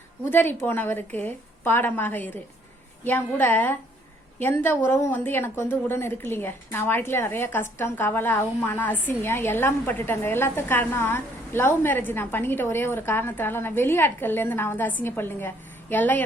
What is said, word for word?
உதறி போனவருக்கு பாடமாக இரு. என் கூட எந்த உறவும் வந்து எனக்கு வந்து உடன் இருக்குல்லைங்க. நான் வாழ்க்கையில் நிறைய கஷ்டம், கவலை, அவமானம், அசிங்கம் எல்லாமே பட்டுட்டாங்க. எல்லாத்துக்கும் காரணம் லவ் மேரேஜ் நான் பண்ணிக்கிட்ட ஒரே ஒரு காரணத்தினால நான் வெளியாட்கள்லேருந்து நான் வந்து அசிங்கப்படலைங்க. எல்லாம்